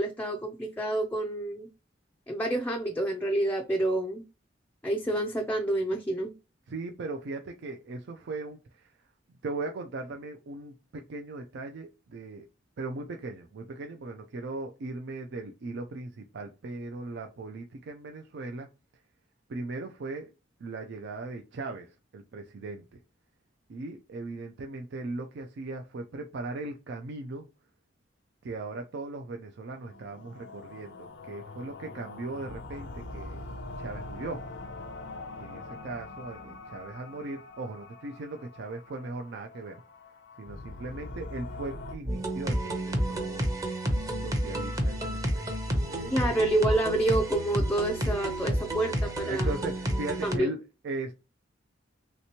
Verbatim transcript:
ha estado complicado con, en varios ámbitos en realidad, pero ahí se van sacando, me imagino. Sí, pero fíjate que eso fue un... Te voy a contar también un pequeño detalle, de, pero muy pequeño, muy pequeño porque no quiero irme del hilo principal, pero la política en Venezuela, primero fue la llegada de Chávez, el presidente, y evidentemente él lo que hacía fue preparar el camino que ahora todos los venezolanos estábamos recorriendo, que fue lo que cambió de repente que Chávez murió. En ese caso, Chávez al morir, ojo, no te estoy diciendo que Chávez fue mejor, nada que ver, sino simplemente él fue el que inició el Claro, él igual abrió como toda esa, toda esa puerta para Entonces, fíjate, él es